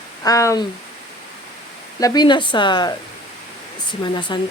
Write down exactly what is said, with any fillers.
Um, labi na sa Semana Santa